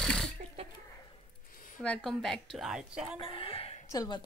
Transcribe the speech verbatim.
Welcome back to our channel. चल बता।